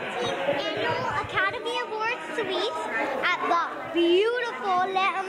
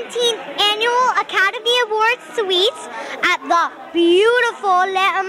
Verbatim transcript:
nineteenth Annual Academy Awards Suites at the beautiful Le